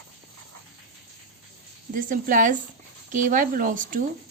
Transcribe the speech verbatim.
This implies Ky belongs to